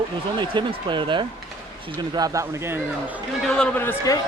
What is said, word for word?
There's only a Timmins player there. She's going to grab that one again, and she's going to do a little bit of a skate.